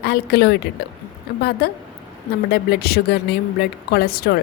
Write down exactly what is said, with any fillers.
Alkaloid ഉണ്ട്. അപ്പോൾ അത് നമ്മുടെ ബ്ലഡ് ഷുഗറിനെയും ബ്ലഡ് കൊളസ്ട്രോൾ